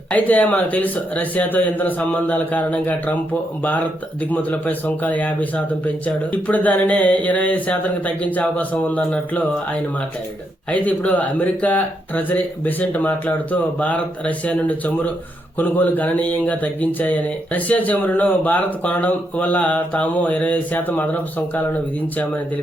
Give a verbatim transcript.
అయితే మనకు తెలుసు, రష్యాతో ఇంధన సంబంధాల కారణంగా ట్రంప్ భారత్ దిగుమతులపై సుంకాలు యాభై శాతం పెంచాడు. ఇప్పుడు దానినే ఇరవై ఐదు శాతానికి తగ్గించే అవకాశం ఉందన్నట్లు ఆయన మాట్లాడాడు. అయితే ఇప్పుడు అమెరికా ట్రెజరీ బెసెంట్ మాట్లాడుతూ భారత్ రష్యా నుండి చమురు కొనుగోలు గణనీయంగా తగ్గించాయని, రష్యా చమురును భారత్ కొనడం వల్ల తాము ఇరవై శాతం అదనపు సుంకాలను విధించామని తెలిపారు.